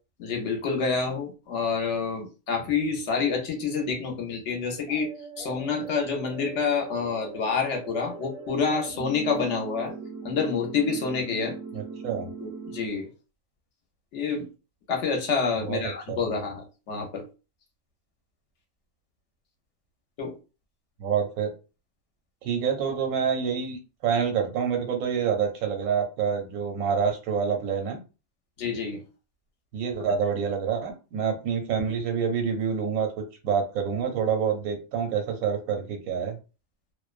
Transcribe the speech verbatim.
जी, बिल्कुल गया हूँ और काफ़ी सारी अच्छी चीज़ें देखने को मिलती हैं, जैसे कि सोमनाथ का जो मंदिर का अ, द्वार है पूरा, वो पूरा सोने का बना हुआ है। अंदर मूर्ति भी सोने की है। अच्छा। जी, ये काफ़ी अच्छा बहुत मेरा अच्छा। अनुभव रहा है वहाँ पर। तो और फिर ठीक है, तो तो मैं यही फाइनल करता हूँ। मेरे को तो ये ज़्यादा अच्छा लग रहा है, आपका जो महाराष्ट्र वाला प्लान है, जी, जी। ये ज़्यादा बढ़िया लग रहा है। मैं अपनी फैमिली से भी अभी रिव्यू लूंगा, कुछ बात करूंगा, थोड़ा बहुत देखता हूँ कैसा सर्व करके क्या है।